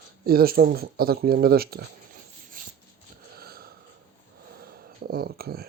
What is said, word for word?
I zresztą atakujemy resztę. Ok.